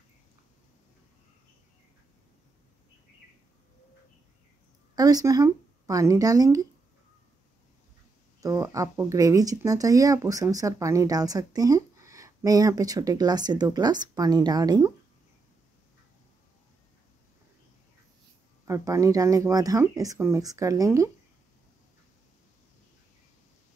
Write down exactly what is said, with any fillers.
अब इसमें हम पानी डालेंगे। तो आपको ग्रेवी जितना चाहिए आप उस अनुसार पानी डाल सकते हैं। मैं यहाँ पे छोटे गिलास से दो गिलास पानी डाल रही हूँ। और पानी डालने के बाद हम इसको मिक्स कर लेंगे।